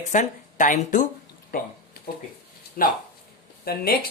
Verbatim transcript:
direction, time to turn. Okay, now the next